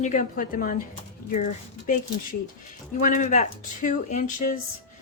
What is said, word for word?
You're going to put them on your baking sheet. You want them about two inches